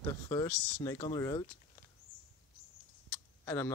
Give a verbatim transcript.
The first snake on the road, and I'm not